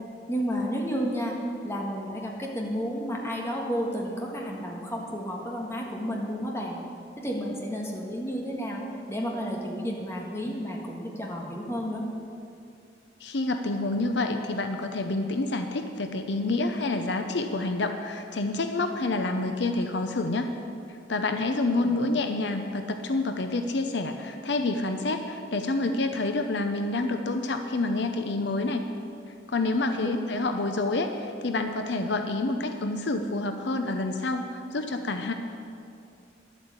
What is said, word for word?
Nhưng mà nếu như nha, là mình phải gặp cái tình huống mà ai đó vô tình có cái hành động không phù hợp với văn hóa của mình luôn á bạn, thế thì mình sẽ nên xử lý như thế nào để mà có thể giữ gìn hòa khí mà cũng giúp cho họ hiểu hơn nữa? Khi gặp tình huống như vậy thì bạn có thể bình tĩnh giải thích về cái ý nghĩa hay là giá trị của hành động, tránh trách móc hay là làm người kia thấy khó xử nhé. Và bạn hãy dùng ngôn ngữ nhẹ nhàng và tập trung vào cái việc chia sẻ thay vì phán xét, để cho người kia thấy được là mình đang được tôn trọng khi mà nghe cái ý mới này. Còn nếu mà khi thấy họ bối rối ấy, thì bạn có thể gợi ý một cách ứng xử phù hợp hơn ở lần sau, giúp cho cả hai